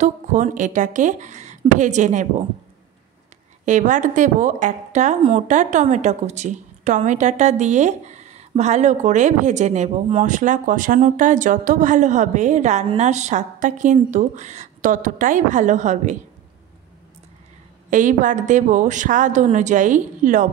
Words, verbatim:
ততক্ষণ এটাকে ভেজে নেব। এবার দেব একটা মোটা টমেটো কুচি। টমেটোটা দিয়ে ভালো করে ভেজে নেব। মশলা কষানোটা যত ভালো হবে রান্নার স্বাদটা কিন্তু ততটাই ভালো হবে। এইবার দেব স্বাদ অনুযায়ী লবণ।